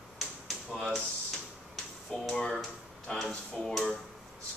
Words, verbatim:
plus four times four